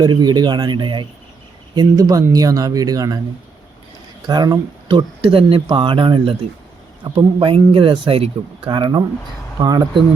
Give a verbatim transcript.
ഒരു വീട് കാണാനിടയായി. എന്ത് ഭംഗിയാണ് ആ വീട് കാണാൻ. കാരണം തൊട്ട് തന്നെ പാടാണുള്ളത്. അപ്പം ഭയങ്കര രസമായിരിക്കും. കാരണം പാടത്ത്